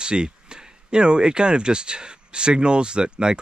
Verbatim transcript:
See, you know, it kind of just signals that nightclubs